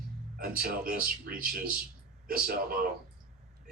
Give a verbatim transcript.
until this reaches this elbow